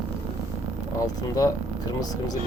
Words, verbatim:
Altında kırmızı kırmızı